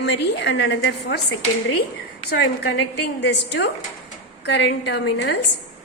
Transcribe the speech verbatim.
primary and another for secondary. So I am connecting this to current terminals.